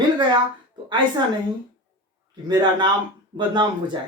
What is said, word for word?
मिल गया तो ऐसा नहीं कि मेरा नाम बदनाम हो जाए।